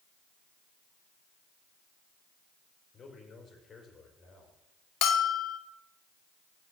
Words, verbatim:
Nobody knows or cares about it now.